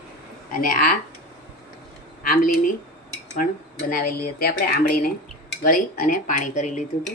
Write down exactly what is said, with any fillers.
અને આ આંબલીની પણ બનાવેલી હતી આપણે. આંબળીને ગળી અને પાણી કરી લીધું હતું.